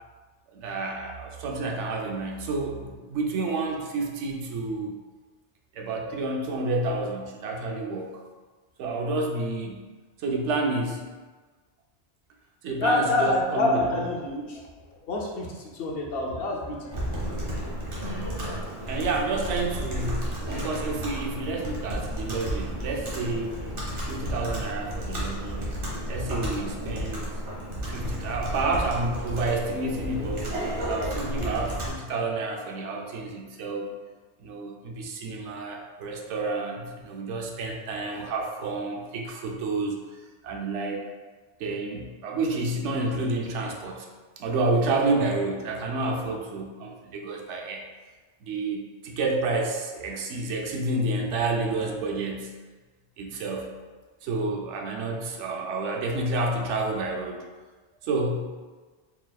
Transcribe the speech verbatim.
that something I can have in mind. So between one fifty to about three hundred, two hundred thousand should actually work. So I'll just be, so the plan is, so the plan That, is to that's, just come that's down. actually huge. one fifty to two hundred thousand. That's beautiful. And yeah, I'm just trying to, because if we, if we let's look at the lottery, let's say fifty thousand naira for the lottery, let's say we spend fifty thousand, perhaps I'm overestimating it, but I'm thinking about fifty thousand naira for the outings itself, you know, maybe cinema, restaurant, you know, we just spend time, have fun, take photos, and like, then, uh, which is not including transport. Although I'll be traveling by road, I cannot afford to come to Lagos by air. The ticket price exceeds exceeding the entire Lagos budget itself. So I might not. Uh, I will definitely have to travel by road. So